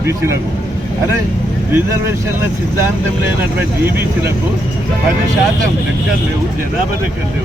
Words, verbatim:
బీసీలకు అరే రిజర్వేషన్ల సిద్ధాంతం లేనటువంటి ఈబీసీలకు పది శాతం లెక్కలు లేవు, జనాభా లెక్కలు లేవు.